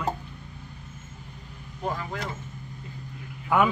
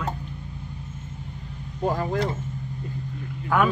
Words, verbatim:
Well, I will.